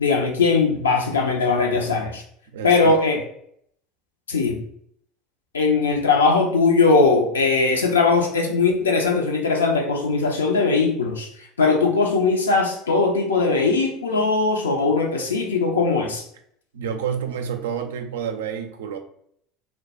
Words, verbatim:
dígame, ¿quién básicamente va a rechazar eso? Pero, eh, sí, en el trabajo tuyo, eh, ese trabajo es muy interesante, es muy interesante, customización de vehículos. Pero tú customizas todo tipo de vehículos o uno específico, ¿cómo es? Yo customizo todo tipo de vehículos.